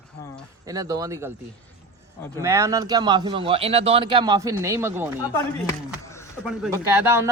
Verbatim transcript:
ਹਾਂ ਇਹਨਾਂ ਦੋਵਾਂ ਦੀ ਗਲਤੀ। ਮੈਂ ਉਹਨਾਂ ਨੂੰ ਕਿਹਾ ਮਾਫੀ ਮੰਗਵਾ, ਇਹਨਾਂ ਦੋਵਾਂ ਨੇ ਕਿਹਾ ਮਾਫੀ ਨਹੀਂ ਮੰਗਵਾਉਣੀ। ਬਕਾਇਦਾ